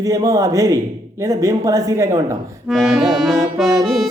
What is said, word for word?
ఇదేమో అభేరి లేదా భీంపల సీరియగా ఉంటాం.